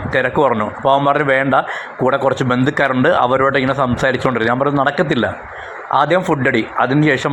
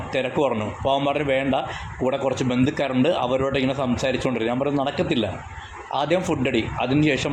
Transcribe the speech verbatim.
തിരക്ക് പറഞ്ഞു. അപ്പോൾ അവൻ പറഞ്ഞു വേണ്ട, കൂടെ കുറച്ച് ബന്ധുക്കാരുണ്ട്, അവരോട് ഇങ്ങനെ സംസാരിച്ചുകൊണ്ടിരിക്കും. ഞാൻ പറഞ്ഞു നടക്കത്തില്ല, ആദ്യം ഫുഡ് അടി, അതിന് ശേഷം